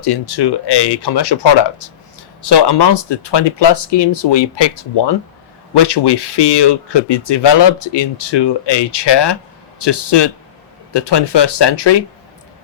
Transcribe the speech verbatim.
into a commercial product. So amongst the twenty plus schemes, we picked one which we feel could be developed into a chair to suit the twenty-first century.